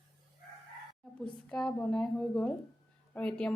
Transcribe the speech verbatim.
ফুচকা বনাই হৈ গ'ল আৰু এতিয়া